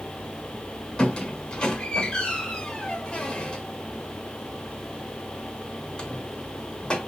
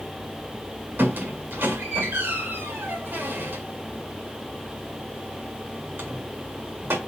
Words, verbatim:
(no speech)